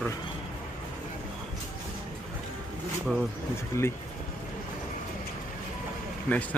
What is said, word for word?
basically national